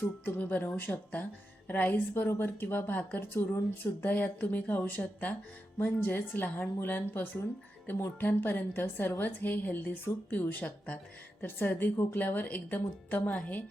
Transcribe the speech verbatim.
Soup तुम्ही बनवू शकता. राईस बरोबर किंवा भाकर चुरून सुद्धा यात तुम्ही खाऊ शकता. म्हणजेच लहान मुलांपासून ते मोठ्यांपर्यंत सर्वच हे हेल्दी सूप पिऊ शकतात. तर सर्दी खोकल्यावर एकदम उत्तम आहे.